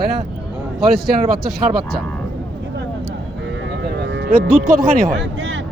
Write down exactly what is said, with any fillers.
তাই না? হলস্টাইনের বাচ্চা, ষাঁড় বাচ্চা। দুধ কতখানি হয়?